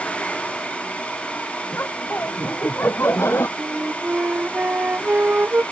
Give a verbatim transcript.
(no speech)